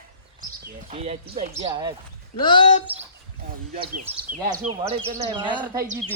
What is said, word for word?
એસી જાય ચીજ ગયા હે લે આ વિજા જો યા શું વળે એટલે મેટર થઈ ગઈ